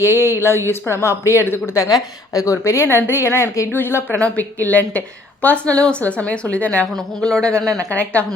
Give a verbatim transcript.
ஏஐலாம் use பண்ணாமல் அப்படியே எடுத்து கொடுத்தாங்க. அதுக்கு ஒரு பெரிய நன்றி. ஏன்னா எனக்கு இண்டிவிஜுவலாக பிரணவ் பிக் இல்லைன்ட்டு பர்சனலும் சில சமயம் சொல்லி தானே ஆகணும். உங்களோட தானே நான் கனெக்ட் ஆகணும்.